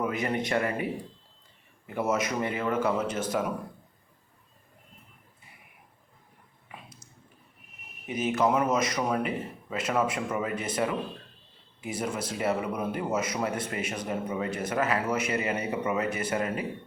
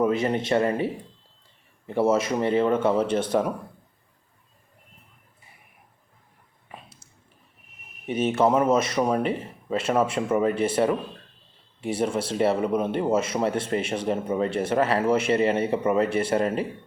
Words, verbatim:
Provision ఇచ్చారండి. ఇక washroom area కూడా కవర్ చేస్తాను. ఇది కామన్ వాష్రూమ్ అండి. వెస్టర్న్ ఆప్షన్ ప్రొవైడ్ చేశారు. గీజర్ ఫెసిలిటీ అవైలబుల్ ఉంది. వాష్రూమ్ అయితే స్పేషియస్గానే ప్రొవైడ్ చేశారు. హ్యాండ్ వాష్ ఏరియా అనేది ఇక ప్రొవైడ్ చేశారండి.